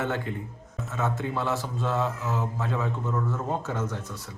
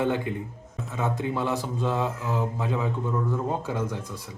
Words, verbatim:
केली. रात्री मला समजा माझ्या बायकोबरोबर जर वॉक करायला जायचं असेल